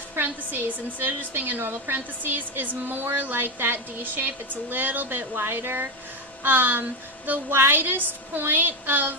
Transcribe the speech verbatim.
parentheses, instead of just being a normal parentheses, is more like that D shape. It's a little bit wider. Um, the widest point of